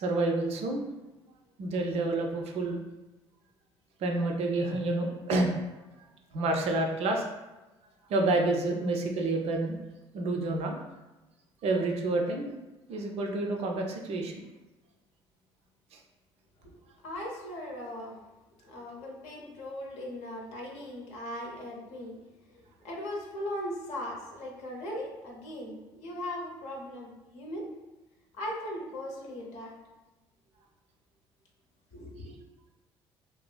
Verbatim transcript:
survival. So they'll develop a full pen material, you know, martial art class. Your bag is basically a pen dojo now. Every two attempt is equal to, you know, complex situation. I swear, uh, uh, when paint rolled in a tiny ink eye at me, it was full on sass. Like, uh, really? Again, you have a problem, human? I felt personally attacked.